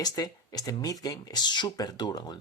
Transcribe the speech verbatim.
Este, este mid game es súper duro en